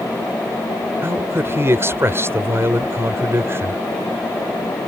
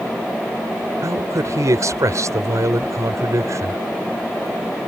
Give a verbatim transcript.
How could he express the violent contradiction?